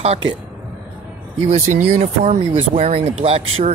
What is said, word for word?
pocket. He was in uniform. He was wearing a black shirt